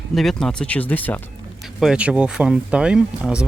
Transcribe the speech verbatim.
дев'ятнадцять шістдесят. Печиво Fun Time з